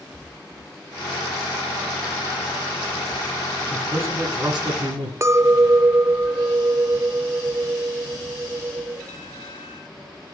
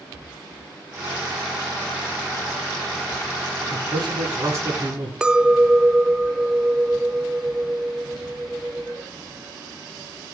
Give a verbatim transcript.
Depois que ele gosta de mim.